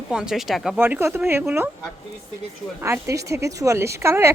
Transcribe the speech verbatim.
পঞ্চাশ টাকা। বডি কত ভাই এগুলো? আটত্রিশ থেকে চুয়াল্লিশ। কালার